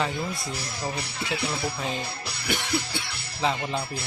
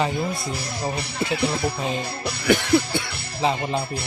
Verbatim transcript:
อายุสิเขาเช็คระบบให้ล่างคนล่างปี